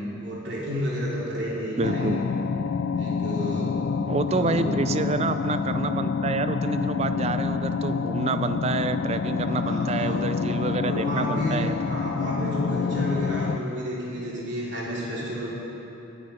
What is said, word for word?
वो ट्रेकिंग वगैरह तो करेंगे ही बिल्कुल। करेंगे। एक वो तो भाई प्रीसियस है ना, अपना करना बनता है यार, उतने दिनों बाद जा रहे हैं उधर तो घूमना बनता है, ट्रैकिंग करना बनता है, उधर झील वगैरह और देखना वहाँ पे, बनता है। हाँ वहाँ पे जो कल्चर वगैरह है वो भी देखेंगे, जैसे कि हैमिस फेस्टिवल